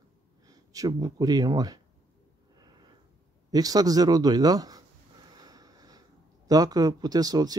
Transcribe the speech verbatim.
Ce bucurie mare! Exact zero doi, da? Dacă puteți să obțineți